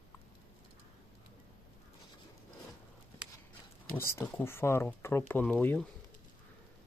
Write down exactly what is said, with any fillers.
Ось таку фару пропоную.